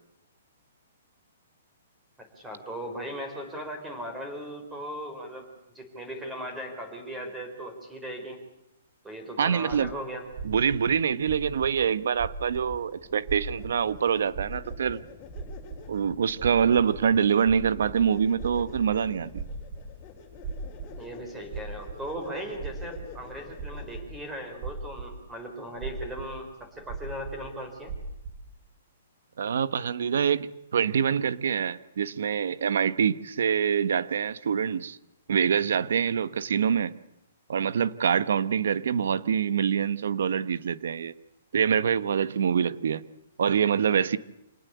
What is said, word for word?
अच्छा, तो भाई मैं सोच रहा था कि मार्वल तो मतलब जितने भी फिल्म आ जाए कभी भी आ जाए तो अच्छी रहेगी। तो ये तो हाँ थोड़ा नहीं अलग हो मतलब गया। बुरी बुरी नहीं थी, लेकिन वही है, एक बार आपका जो एक्सपेक्टेशन इतना ऊपर हो जाता है ना, तो फिर उ- उसका मतलब उतना डिलीवर नहीं कर पाते मूवी में, तो फिर मजा नहीं आती। ये भी सही कह रहे हो। तो भाई जैसे आप अंग्रेजी फिल्में देख ही रहे हो तो मतलब तुम्हारी फिल्म सबसे पसंदीदा फिल्म कौन सी है? अ, पसंदीदा एक ट्वेंटी वन करके है, जिसमें एम आई टी से जाते हैं स्टूडेंट्स, वेगस जाते हैं ये लोग कसिनो में, और मतलब कार्ड काउंटिंग करके बहुत ही मिलियंस ऑफ डॉलर जीत लेते हैं ये। तो ये मेरे को एक बहुत अच्छी मूवी लगती है। और ये मतलब ऐसी